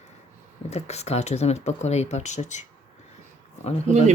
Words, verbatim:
Tak skacze, zamiast po kolei patrzeć. Ale chyba... No nie